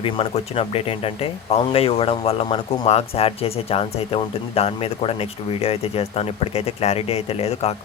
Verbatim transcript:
ఇవి మనకు వచ్చిన అప్డేట్ ఏంటంటే రాంగ్గా ఇవ్వడం వల్ల మనకు మార్క్స్ యాడ్ చేసే ఛాన్స్ అయితే ఉంటుంది. దాని మీద కూడా నెక్స్ట్ వీడియో అయితే చేస్తాను. ఇప్పటికైతే క్లారిటీ అయితే లేదు. కాకపోతే